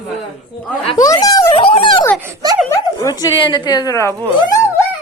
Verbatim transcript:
Bu ne? Bu ne? Bu ne? Bu ne?